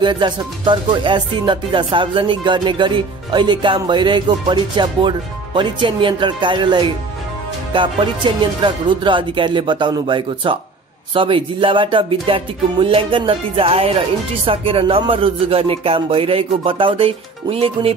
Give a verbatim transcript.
दुई हजार सतहत्तर को एससी नतिजा सार्वजनिक गर्ने गरी अहिले काम भइरहेको परीक्षा बोर्ड परीक्षा नियन्त्रण कार्यालयका परीक्षा नियन्त्रक रुद्र अधिकारीले बताउनु भएको छ। सबै जिल्लाबाट विद्यार्थीको मूल्याङ्कन नतिजा आएर इन्ट्री सकेर नम्बर रुजु गर्ने काम भइरहेको बताउँदै उनले कुनै